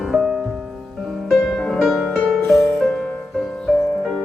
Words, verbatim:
(no speech)